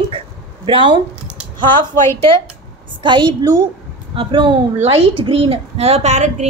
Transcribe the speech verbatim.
Brown, half white, sky blue, அப்புறம் light green, அதாவது farad green.